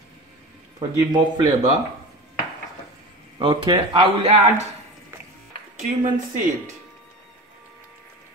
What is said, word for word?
for give more flavor. Okay, I will add cumin seed.